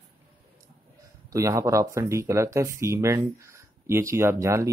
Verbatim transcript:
तो यहाँ पर ऑप्शन डी गलत है, सीमेंट, ये चीज़ आप जान लीजिए।